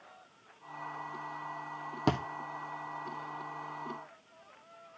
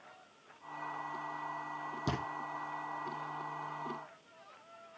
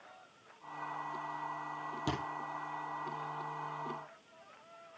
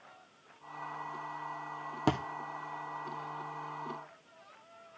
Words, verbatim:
(no speech)